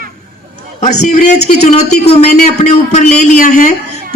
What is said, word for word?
और सीवरेज की चुनौती को मैंने अपने ऊपर ले लिया है।